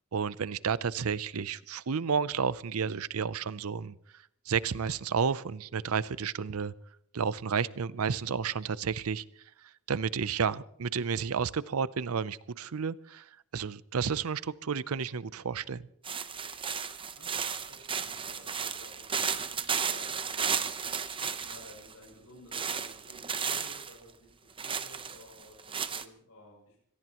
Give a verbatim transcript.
Und wenn ich da tatsächlich früh morgens laufen gehe, also ich stehe auch schon so um sechs meistens auf und 'ne dreiviertel Stunde Laufen reicht mir meistens auch schon tatsächlich, damit ich, ja, mittelmäßig ausgepowert bin, aber mich gut fühle. Also, das ist so 'ne Struktur, die könnte ich mir gut vorstellen.